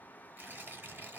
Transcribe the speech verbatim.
(no speech)